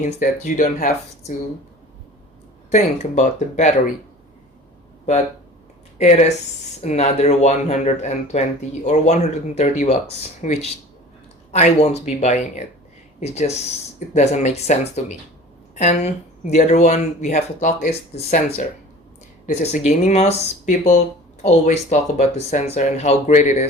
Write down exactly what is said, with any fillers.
means that you don't have to think about the battery, but it is another one hundred twenty or one hundred thirty bucks, which I won't be buying it. It's just, it doesn't make sense to me. And the other one we have to talk is the sensor. This is a gaming mouse. People always talk about the sensor and how great it is.